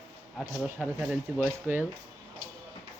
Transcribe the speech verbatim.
আঠারো সাড়ে চার ইঞ্চি ভয়েস কোয়েল,